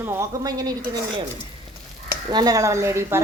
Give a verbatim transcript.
നോക്കുമ്പോൾ ഇങ്ങനെ ഇരിക്കുന്നെങ്കിലേ ഉള്ളൂ. നല്ല കളറല്ലേടി.